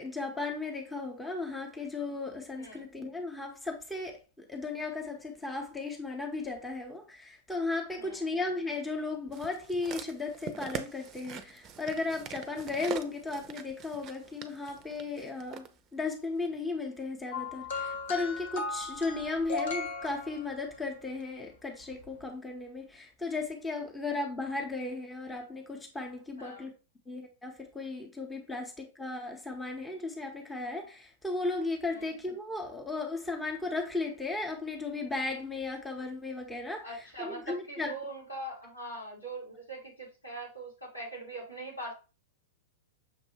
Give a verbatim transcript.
Japan में देखा होगा, वहाँ के जो हुँ। संस्कृति है, वहाँ सबसे दुनिया का सबसे साफ देश माना भी जाता है वो। तो वहाँ पे कुछ हुँ। नियम हैं जो लोग बहुत ही शिद्दत से पालन करते हैं। और अगर आप जापान गए होंगे तो आपने देखा होगा कि वहाँ पे डस्टबिन भी नहीं मिलते हैं ज़्यादातर, पर उनके कुछ जो नियम है वो काफ़ी मदद करते हैं कचरे को कम करने में। तो जैसे कि अब अगर आप बाहर गए हैं और आपने कुछ पानी की हाँ। बॉटल ये है या फिर कोई जो भी प्लास्टिक का सामान है जिसे आपने खाया है, तो वो लोग ये करते हैं कि वो अ, उस सामान को रख लेते हैं अपने जो भी बैग में या कवर में वगैरह, अच्छा, और वो मतलब कि वहीं जो रख। उनका, हाँ, जो जैसे कि चिप्स है तो उसका पैकेट भी अपने ही पास